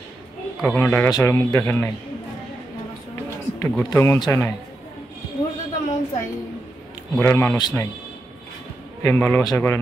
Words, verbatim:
কখনো ঢাকা শহরের মুখ দেখেন নাই? একটু ঘুরতেও মন চায় নাই? ঘুরতে তো মন চাই, ঘোরার মানুষ নাই, প্রেম ভালোবাসা করেন